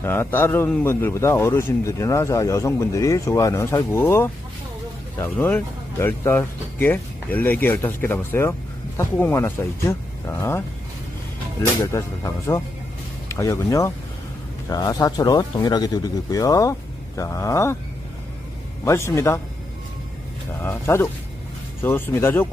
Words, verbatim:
자, 다른 분들보다 어르신들이나 자, 여성분들이 좋아하는 살구. 자, 오늘 열다섯 개, 열네 개, 열다섯 개 담았어요. 탁구공 하나 사이즈. 자, 열네 개, 열다섯 개 담아서 가격은요. 자, 사천 원 동일하게 드리고 있고요. 자, 맛있습니다. 자, 자두. 좋습니다. 좋고.